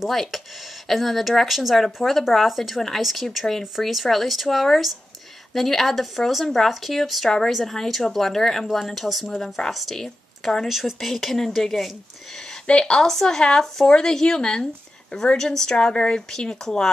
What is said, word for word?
like. And then the directions are to pour the broth into an ice cube tray and freeze for at least two hours. Then you add the frozen broth cubes, strawberries, and honey to a blender and blend until smooth and frosty. Garnish with bacon and digging. They also have, for the human, virgin strawberry pina colada.